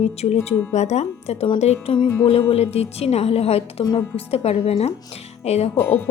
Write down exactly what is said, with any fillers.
চুলে চুল বাঁধা। তো তোমাদের একটু আমি বলে বলে দিচ্ছি, না হলে হয়তো তোমরা বুঝতে পারবে না। এই দেখো